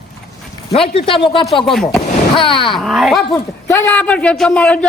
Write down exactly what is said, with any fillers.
નહીં તું તાર મોકા પગોમાં હા બાપુ ચાલો આપણે ખેતર મળે